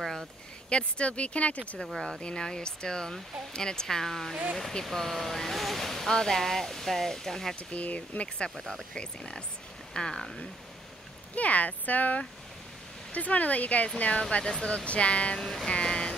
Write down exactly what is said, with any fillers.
world, yet still be connected to the world. You know, you're still in a town and with people and all that, but don't have to be mixed up with all the craziness. Um, yeah, so just want to let you guys know about this little gem and